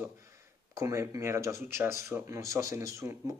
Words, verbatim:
come mi era già successo, non so se nessuno,